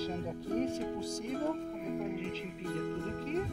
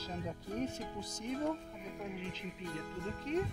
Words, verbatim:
Fechando aqui, se possível, depois a gente empilha tudo aqui.